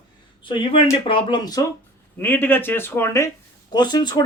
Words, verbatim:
So ఇవ్వండి problems, నీట్గా చేసుకోండి. క్వశ్చన్స్ కూడా